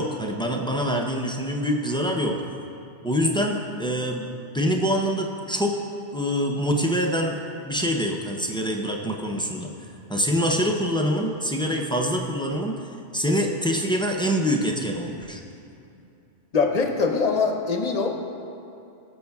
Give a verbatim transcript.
Hani bana, bana verdiğini düşündüğüm büyük bir zarar yok. O yüzden e, beni bu anlamda çok e, motive eden bir şey de yok hani sigarayı bırakma konusunda. Yani senin aşırı kullanımın, sigarayı fazla kullanımın seni teşvik eden en büyük etken olmuş. Ya pek tabii ama emin ol